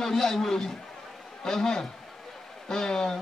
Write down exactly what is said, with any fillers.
orí àìwé rí.